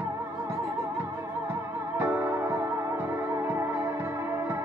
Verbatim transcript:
(no speech)